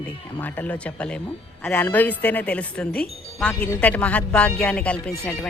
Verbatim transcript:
మాటల్లో చెప్పలేము, అది అనుభవిస్తేనే తెలుస్తుంది. మాకు ఇంతటి మహద్భాగ్యాన్ని కల్పించినటువంటి